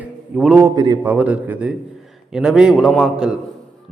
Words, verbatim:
இவ்வளோ பெரிய பவர் இருக்குது. எனவே உலமாக்கள்